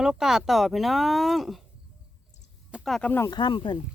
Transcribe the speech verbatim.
ลูกกาต่อพี่น้องลูกกากำลังค่ำเพิ่น